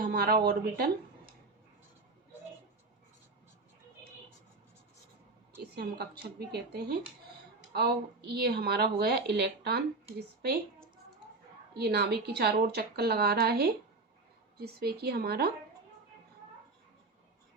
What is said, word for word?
हमारा ऑर्बिटल, इसे हम कक्षक भी कहते हैं। और ये हमारा हो गया इलेक्ट्रॉन, जिसपे ये नाभिक की चारों ओर चक्कर लगा रहा है, जिसपे कि हमारा